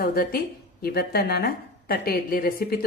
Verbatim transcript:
सौदत्ती ಇವತ್ತ ನಾನು ತಟ್ಟೆ ಇಡ್ಲಿ ರೆಸಿಪಿ